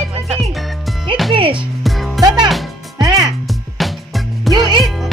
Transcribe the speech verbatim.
Eat fish. Tata. Ha. You eat.